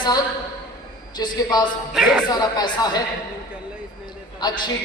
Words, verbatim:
जिसके पास ढेर सारा पैसा है, अच्छी